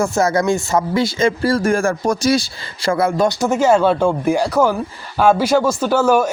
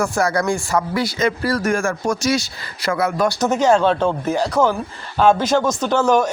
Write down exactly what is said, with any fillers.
হচ্ছে আগামী ছাব্বিশ এপ্রিল দুই হাজার পঁচিশ সকাল দশটা থেকে এগারোটা অবধি। এখন বিষয়বস্তুটা হলো